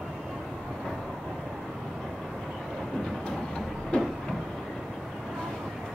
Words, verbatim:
(no speech)